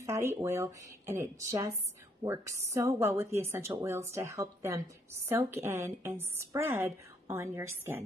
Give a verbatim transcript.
fatty oil, and it just works so well with the essential oils to help them soak in and spread on your skin.